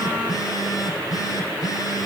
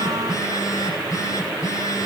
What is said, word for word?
(no speech)